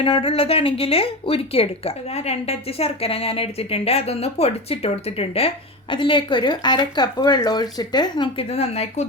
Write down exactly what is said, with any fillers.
അതിനോടുള്ളതാണെങ്കിൽ ഉരുക്കിയെടുക്കുക. അതാ രണ്ടച്ച് ശർക്കര ഞാൻ എടുത്തിട്ടുണ്ട്, അതൊന്ന് പൊടിച്ചിട്ട് കൊടുത്തിട്ടുണ്ട്. അതിലേക്കൊരു അര കപ്പ് വെള്ളം ഒഴിച്ചിട്ട് നമുക്കിത് നന്നായി കുതി